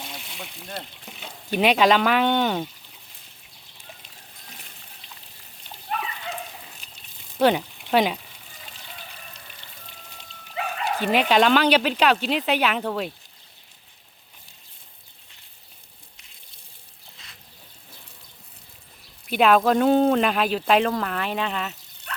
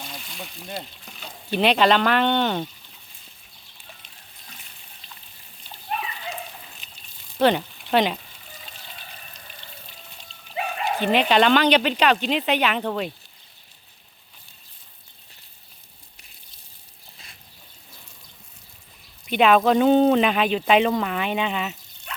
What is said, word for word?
กินในกะละมังเพื่อนน่ะเพื่อนน่ะกินในกะละมังอย่าเป็นก้าวกินในสายยางเถอะเว้ยพี่ดาวก็นู่นนะคะอยู่ใต้ร่มไม้นะคะ